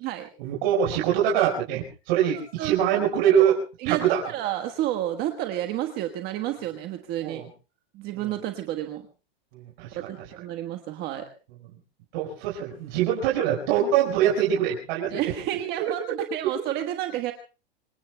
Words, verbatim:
はい、向こうも仕事だからってね、それにいちまんえんもくれる客だ。いや、だったら、そう、だったらやりますよってなりますよね、普通に。自分の立場でも。うん、確かに確かに。なります、はい。うんとそうですね、自分たちはどんどんどやついてくれってありますよね。いや、本当にでもそれでなんかひゃく